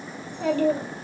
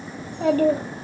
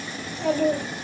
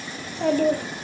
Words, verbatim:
Aduh.